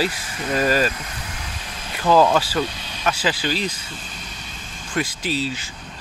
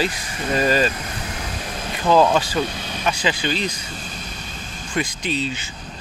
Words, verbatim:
Uh, car accessories, Prestige